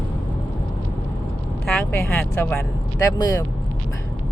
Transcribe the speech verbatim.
ทางไปหาดสวรรค์แต่มือ